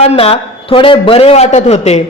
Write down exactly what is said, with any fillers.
थोडे बरे वाटत होते.